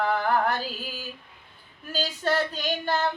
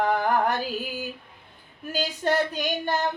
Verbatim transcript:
निसदिन